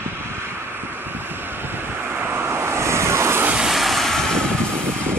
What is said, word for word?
(no speech)